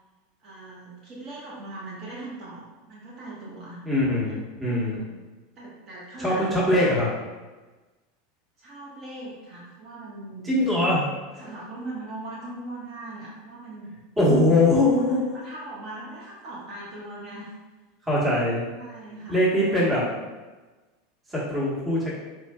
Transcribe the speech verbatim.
เอ่อคิดเลขออกมามันก็ได้คำตอบมันก็ตายตัวอืมอืมแต่แต่คชำอบถามชอบเลขอะครับชอบเลขค่ะเพราะว่ามันจริงเหรอสำหรับรุ่นมันเราว่าต้องว่าง่ายอ่ะเพราะว่ามันโอ้โหมันทำออกมาแล้วมันได้คำตอบตายตัวไงเข้าใจใช่ค่ะเลขนี้เป็นแบบศัตรูคู่ชะ